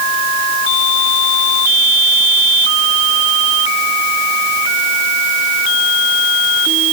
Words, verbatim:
(no speech)